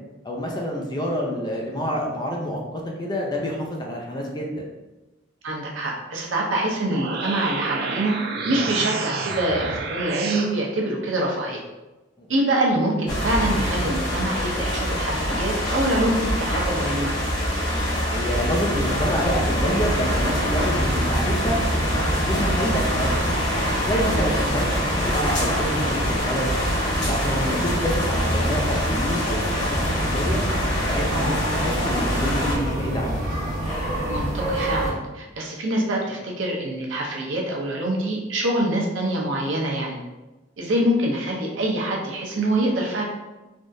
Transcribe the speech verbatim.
أو مثلًا زيارة ل لمع معارض مؤقتة كده، ده بيحافظ على الحماس جدًا. عندك حق، بس ساعات باحس إن المجتمع اللي حوالينا مش بيشجع كده الفضول العلمي وبيعتبره كده رفاهية. إيه بقى اللي ممكن فعلًا يخلّي المجتمع يبدأ يشوف الحفريات أو العلوم كحاجة مهمة؟ هي نظرة المجتمع بدأت تتغير لما الناس بدأوا المعرفة تحسسها حاجة مهمة، زي مثلًا الفلسفة منطقي فعلًا، بس في ناس بقى بتفتكر إن الحفريات أو العلوم دي شغل ناس تانية معينة يعني. إزاي ممكن نخلّي أي حد يحس إن هو يقدر فعلًا؟